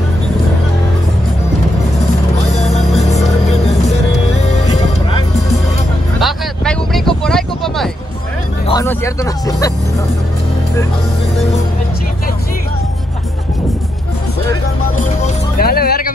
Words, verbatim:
Baja, traigo un brinco por ahí, compa Mike. No, no es cierto, no es cierto. Dale, verga.